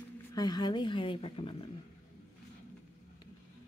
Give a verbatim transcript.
I highly, highly recommend them.